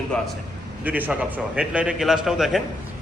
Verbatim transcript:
কিন্তু আছে দুটি সকাপ সহ। হেডলাইটের গ্লাসটাও দেখেন